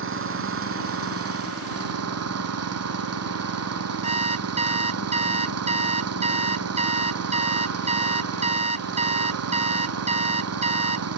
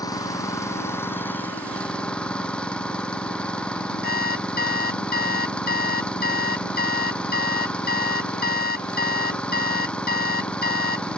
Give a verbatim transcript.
(no speech)